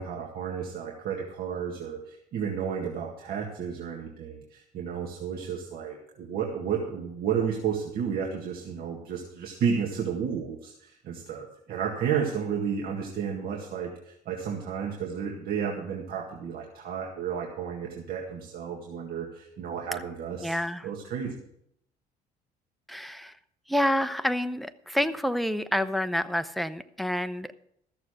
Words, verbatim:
how to harness out of credit cards or even knowing about taxes or anything, you know. So it's just like, what what what are we supposed to do? We have to just, you know, just just feeding us to the wolves and stuff. And our parents don't really understand much, like like sometimes, because they haven't been properly like taught. They're like going into debt themselves when they're, you know, having us. Yeah. It was crazy. Yeah, I mean, thankfully, I've learned that lesson. And